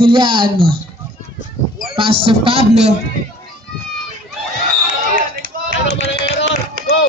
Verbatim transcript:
Kylian passe câble.